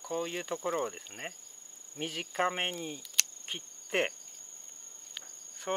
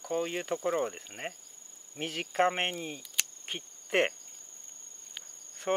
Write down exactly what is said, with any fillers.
こういうところをですね、短めに切って、そう